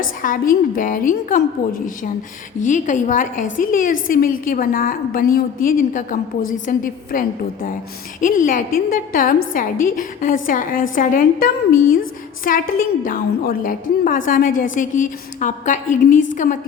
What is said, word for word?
Having varying composition, ये कई बार ऐसी लेयर से मिलके बना बनी होती हैं जिनका कंपोजिशन डिफरेंट होता है। In Latin the term सैडी सेडेंटम means settling down, और लैटिन भाषा में जैसे कि आपका इग्निस का मतलब